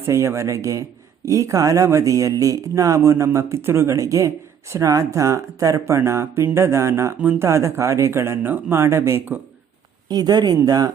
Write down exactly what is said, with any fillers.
ಅಮಾವಾಸ್ಯೆಯವರೆಗೆ. ಈ ಕಾಲಾವಧಿಯಲ್ಲಿ ನಾವು ನಮ್ಮ ಪಿತೃಗಳಿಗೆ ಶ್ರಾದ್ದ, ತರ್ಪಣ, ಪಿಂಡದಾನ ಮುಂತಾದ ಕಾರ್ಯಗಳನ್ನು ಮಾಡಬೇಕು. ಇದರಿಂದ